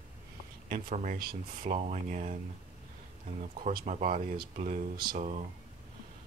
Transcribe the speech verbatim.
information flowing in, and of course my body is blue, so